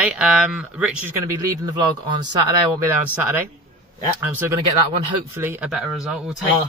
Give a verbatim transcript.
Um, Richard's going to be leading the vlog on Saturday. I won't be there on Saturday. Yeah. Um, so we're going to get that one, hopefully, a better result. We'll take... Oh.